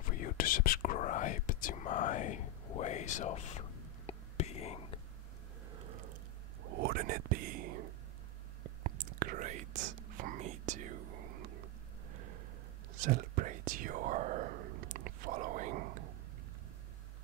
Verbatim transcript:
for you to subscribe to my ways of being. Wouldn't it be great for me to celebrate your following